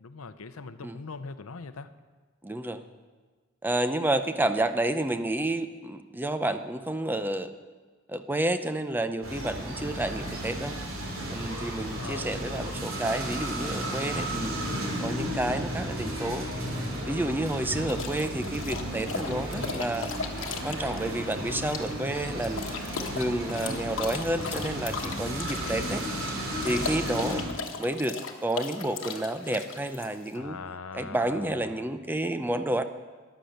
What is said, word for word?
Đúng rồi, kiểu, sao mình tôi cũng Ừm. nôn theo tụi nó vậy ta? Đúng rồi. Ờ, nhưng mà cái cảm giác đấy thì mình nghĩ, ừm, do bạn cũng không ở ở quê ấy, cho nên là nhiều khi bạn cũng chưa trải nghiệm được hết đâu. Ừm, thì mình chia sẻ với bạn một số cái, ví dụ như ở quê đấy thì có những cái nó khác ở thành phố. Ví dụ như hồi xưa ở quê thì cái việc Tết là nó rất là quan trọng, bởi vì bạn biết sao? Ở quê là thường là nghèo đói hơn, cho nên là chỉ có những dịp Tết ấy, thì khi đó mới được có những bộ quần áo đẹp, hay là những cái bánh, hay là À. những cái món đồ ăn.